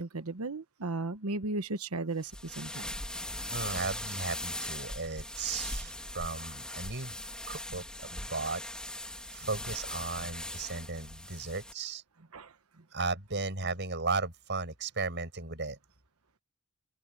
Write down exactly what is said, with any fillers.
incredible. Uh, maybe you should share the recipe sometime. Mm, I'll be happy to. It's from a new cookbook I bought, focused on descendant desserts. I've been having a lot of fun experimenting with it.